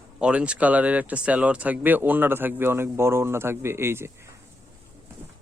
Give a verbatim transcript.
Orange কালারের একটা সালোয়ার থাকবে, ওড়নাটা থাকবে অনেক বড় ওড়না থাকবে। এই যে